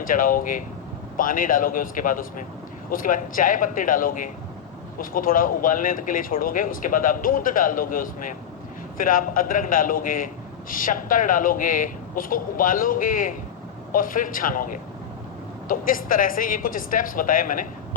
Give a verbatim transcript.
चढ़ाओगे, पानी डालोगे उसके बाद उसमें, उसके बाद चाय पत्ती डालोगे, उसको थोड़ा उबालने के लिए छोड़ोगे, उसके बाद आप दूध डाल दोगे उसमें, फिर आप अदरक डालोगे, शक्कर डालोगे, उसको उबालोगे और फिर छानोगे। तो इस तरह से ये कुछ स्टेप्स बताए मैंने।